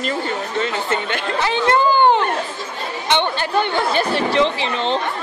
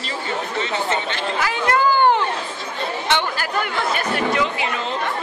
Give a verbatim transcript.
knew he was going to sing that. I know! I, I thought it was just a joke, you know.